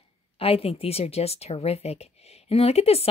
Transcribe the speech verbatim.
I think these are just terrific. And look at this